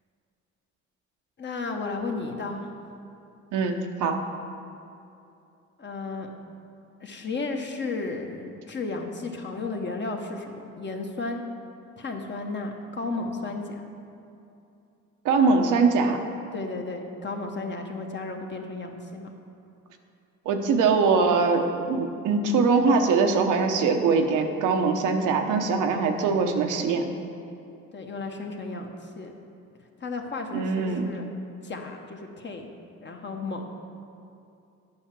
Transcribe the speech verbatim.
那我来问你一道，嗯，好。嗯、实验室制氧气常用的原料是什么？盐酸、碳酸钠、高锰酸钾。高锰酸钾，对对对，高锰酸钾之后加热会变成氧气嘛？我记得我嗯嗯初中化学的时候好像学过一点高锰酸钾，当时好像还做过什么实验。对，用来生成氧气。它的化学式嗯，是钾，就是 K，然后锰